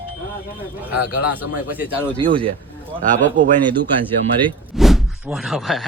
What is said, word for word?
હા ઘણા સમય પછી ચાલુ થયું છે. આ પપ્પુભાઈ ની દુકાન છે અમારી. મોટા ભાઈ